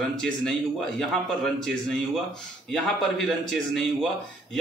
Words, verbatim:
Run chase नहीं हुआ, यहाँ पर रन चेज नहीं हुआ, यहाँ पर भी रन चेज नहीं हुआ।